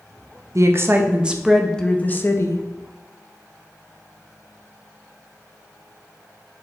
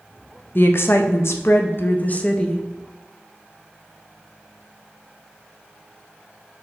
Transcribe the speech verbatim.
The excitement spread through the city.